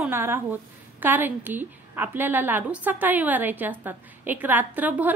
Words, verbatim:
होणार आहोत, कारण की आपल्याला लाडू सकाळी वरायचे असतात. एक रात्रभर